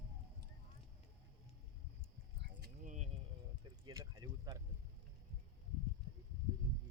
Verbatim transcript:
तर गेलं खाली उतारलं.